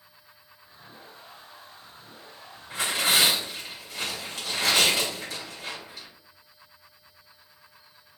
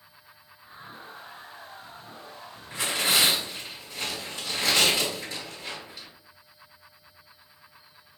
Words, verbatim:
(no speech)